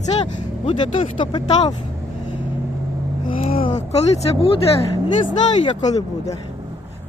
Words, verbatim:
Це буде той, хто питав, коли це буде. Не знаю я, коли буде.